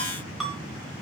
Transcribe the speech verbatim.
(no speech)